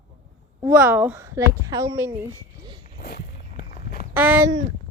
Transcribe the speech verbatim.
Wow, like how many? And